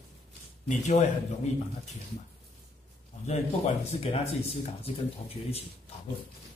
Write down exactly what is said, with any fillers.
你就会很容易把它填满。所以不管你是给他自己思考，还是跟同学一起讨论，